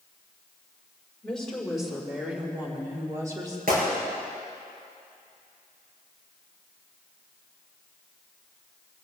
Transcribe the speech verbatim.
Mister Whistler married a woman who was herself.